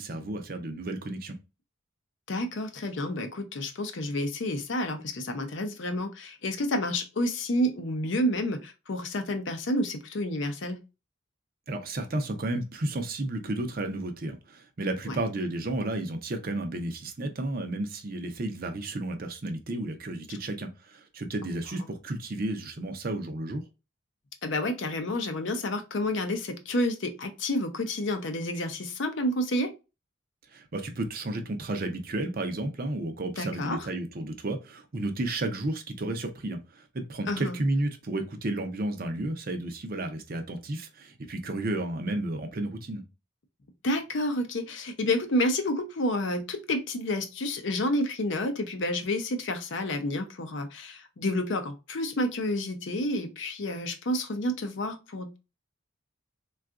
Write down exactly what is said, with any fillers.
cerveau à faire de nouvelles connexions. D'accord, très bien. Bah, écoute, je pense que je vais essayer ça alors parce que ça m'intéresse vraiment. Et est-ce que ça marche aussi ou mieux même pour certaines personnes ou c'est plutôt universel? Alors certains sont quand même plus sensibles que d'autres à la nouveauté, hein. Mais la Ouais. plupart des des gens, voilà, ils en tirent quand même un bénéfice net, hein, même si l'effet il varie selon la personnalité ou la curiosité de chacun. Tu as peut-être des astuces Comprends. pour cultiver justement ça au jour le jour? Ah bah ouais, carrément. J'aimerais bien savoir comment garder cette curiosité active au quotidien. T'as des exercices simples à me conseiller? Bah, tu peux te changer ton trajet habituel, par exemple, hein, ou encore observer des D'accord. détails autour de toi, ou noter chaque jour ce qui t'aurait surpris, hein. En fait, prendre quelques Uhum. minutes pour écouter l'ambiance d'un lieu, ça aide aussi voilà, à rester attentif et puis curieux, hein, même euh, en pleine routine. D'accord, ok. Eh bien, écoute, merci beaucoup pour euh, toutes tes petites astuces. J'en ai pris note et puis bah, je vais essayer de faire ça à l'avenir pour euh, développer encore plus ma curiosité. Et puis, euh, je pense revenir te voir pour